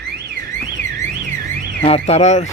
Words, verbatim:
আর তারা